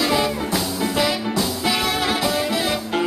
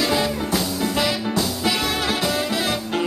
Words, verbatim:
(no speech)